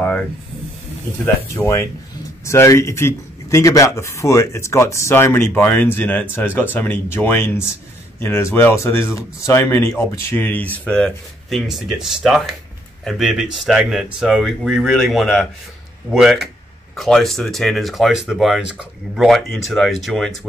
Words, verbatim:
into that joint. So if you think about the foot, it's got so many bones in it, so it's got so many joins in it as well. So there's so many opportunities for things to get stuck and be a bit stagnant. So we, we really want to work close to the tendons, close to the bones, right into those joints.